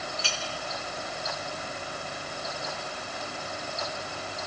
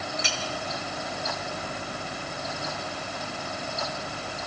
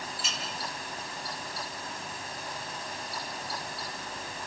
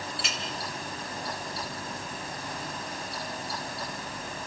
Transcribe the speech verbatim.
(no speech)